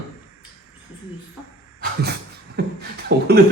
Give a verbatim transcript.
조수 있어? 오늘